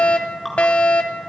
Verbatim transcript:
(no speech)